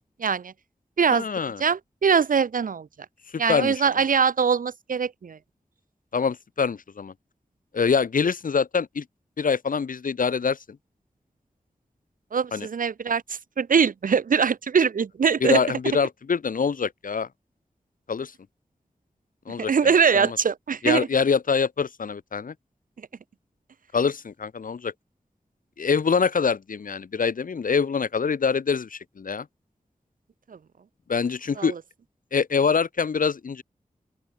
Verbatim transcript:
Yani biraz Ha, gideceğim, biraz evden olacak. Yani o süpermiş yüzden o Ali zaman. Ağa'da olması gerekmiyor. Tamam, süpermiş o zaman. Ee, ya gelirsin zaten, ilk bir ay falan bizde idare edersin. Oğlum Hani sizin ev bir artı sıfır değil mi? Bir artı bir miydi? bir, Neydi? ar- bir artı bir de ne olacak ya? Kalırsın. Ne olacak yani, bir Nereye şey olmaz. yatacağım? Yer, yer yatağı yaparız sana bir tane. Kalırsın kanka, ne olacak? Ev bulana kadar diyeyim yani. Bir ay demeyeyim de ev bulana kadar idare ederiz bir şekilde ya. Tamam. Bence, Sağ çünkü olasın. e- ev ararken biraz ince.